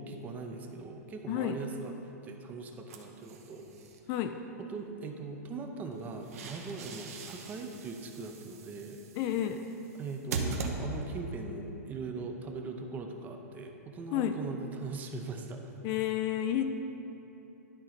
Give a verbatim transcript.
大きくはないんですけど、結構回りやすくなって楽しかったなっていうのと、はい、あと、えー、と泊まったのが名古屋の栄っていう地区だったので、えええー、とあの近辺のいろいろ食べるところとかあって、大人は大人で楽しめました。はい、えー